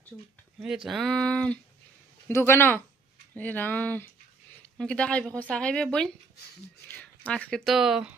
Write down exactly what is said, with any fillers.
हे राम দোকান हे राम কি দেখাইবে খসা খাইবে বইন আজকে তো